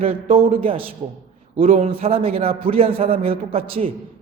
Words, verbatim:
를 떠오르게 하시고 의로운 사람에게나 불의한 사람에게도 똑같이